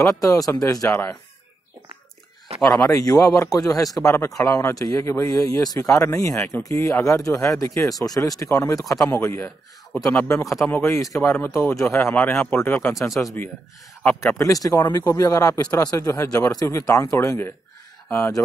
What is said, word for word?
गलत संदेश जा रहा है। और हमारे युवा वर्ग को जो है इसके बारे में खड़ा होना चाहिए कि भाई ये ये स्वीकार्य नहीं है, क्योंकि अगर जो है देखिए सोशलिस्ट इकोनॉमी तो खत्म हो गई है, वो तो नब्बे में खत्म हो गई, इसके बारे में तो जो है हमारे यहाँ पॉलिटिकल कंसेंसस भी है। अब कैपिटलिस्ट इकोनॉमी को भी अगर आप इस तरह से जो है जबरदस्ती उसकी टांग तोड़ेंगे,